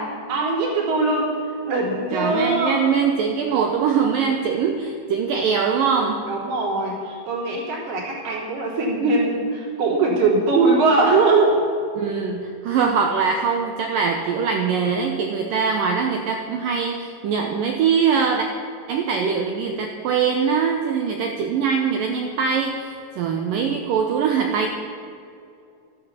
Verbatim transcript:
Ai viết cho tôi luôn. Đỉnh chưa? Rồi men, men, men chỉnh cái một đúng không? Men chỉnh chỉnh cái eo đúng không? Đúng rồi. Tôi nghĩ chắc là các anh cũng là sinh viên cũ của trường tôi quá. Ừ. Hoặc là không, chắc là kiểu lành nghề đấy, kiểu người ta ngoài đó người ta cũng hay nhận mấy cái đánh tài liệu thì người ta quen á, cho nên người ta chỉnh nhanh, người ta nhanh tay. Rồi mấy cái cô chú đó là tay